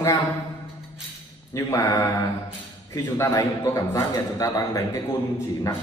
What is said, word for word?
gam. Nhưng mà khi chúng ta đánh có cảm giác là chúng ta đang đánh cái côn chỉ nặng